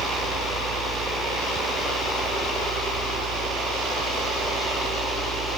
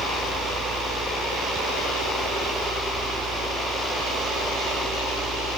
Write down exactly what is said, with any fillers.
(no speech)